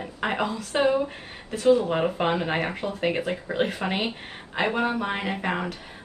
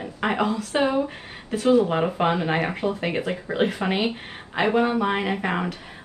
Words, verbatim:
I also, this was a lot of fun and I actually think it's like really funny. I went online and found